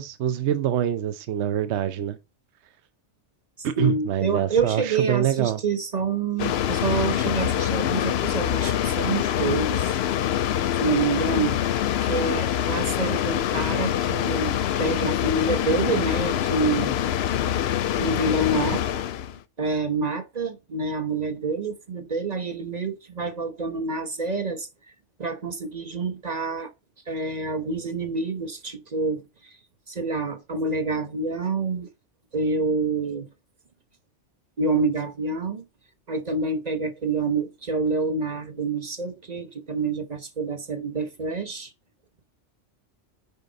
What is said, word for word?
os vilões, assim, na verdade, né? Sim, Mas eu, essa eu eu acho cheguei a bem legal. assistir só um. Eu só cheguei a assistir alguns episódios, acho que só uns dois, se não me engano, que é a série do cara que perde a família dele, né? Que um vilão lá é, mata, né, a mulher dele, o filho dele, aí ele meio que vai voltando nas eras para conseguir juntar é, alguns inimigos, tipo, sei lá, a mulher gavião, e o, e o homem gavião, aí também pega aquele homem que é o Leonardo, não sei o quê, que também já participou da série The Flash,